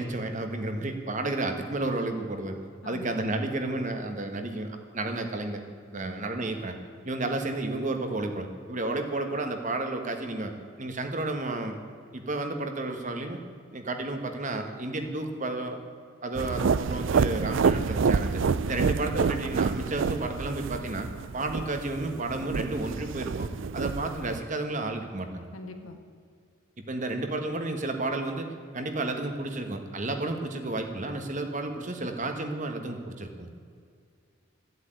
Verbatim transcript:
வேண்டாம் அப்படிங்கிற மாரி பாடகர் அதுக்கு மேல ஒரு உழைப்பு போடுவாரு. அதுக்கு அந்த நடிகரும் ந அந்த நடிகை நடன கலைஞர், அ நடன இயக்குனர் இவங்க எல்லாம் சேர்ந்து இவங்க ஒரு பக்கம் உழைப்பாங்க. இப்படி உழைப்பு போட போட அந்த பாடல் காட்சி நீங்க நீங்க சங்கரோட ம இப்ப வந்து படத்த சொல்லியும் நீங்க காட்டிலும் பார்த்தீங்கன்னா, இந்தியன் டூ படம் அது அதுக்கப்புறம் வந்து ராமச்சந்திரன் நடிச்ச இந்த ரெண்டு படத்த விட்டுட்டீங்கன்னா, மிச்ச இருக்க படத்தெல்லாம் போய் பார்த்தீங்கன்னா, பாடல் காட்சியும் படமும் ரெண்டும் ஒன்றி போயிருக்கும். அத பார்த்து ரசிக்காதவங்களும் ஆள் இருக்க மாட்டாங்க. கண்டிப்பா. இப்ப இந்த ரெண்டு படத்துல கூட நீங்க சில பாடல் வந்து கண்டிப்பா எல்லாத்துக்கும் புடிச்சிருக்கும். எல்லா படமும் புடிச்சிருக்க வாய்ப்பு இல்ல. ஆனா சில பாடல் புடிச்சும், சில காட்சி அமைப்பும் எல்லாத்துக்கும் புடிச்சிருக்கும்.